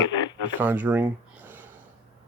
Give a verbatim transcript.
Conjuring.